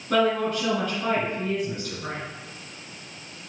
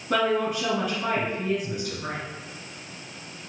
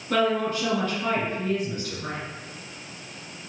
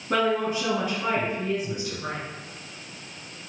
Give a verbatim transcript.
Well, he won't show much fight if he is Mister Brain.